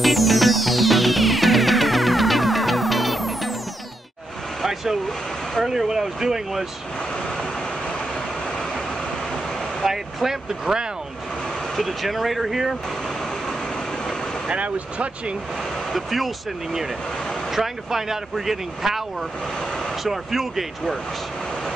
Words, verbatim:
Alright, so earlier what I was doing was I had clamped the ground to the generator here, and I was touching the fuel sending unit, trying to find out if we're getting power so our fuel gauge works.